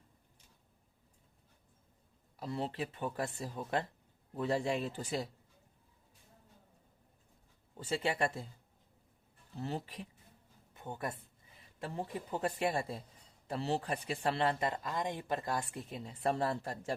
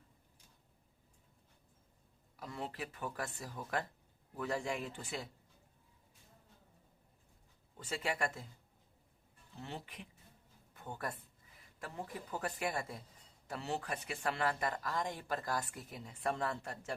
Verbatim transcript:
अब मुख्य फोकस से होकर गुजर जाएगी तो उसे उसे क्या कहते हैं? मुख्य फोकस। तब मुख्य फोकस क्या कहते हैं? तब मुख के समानांतर आ रही प्रकाश की किरणें, समानांतर जब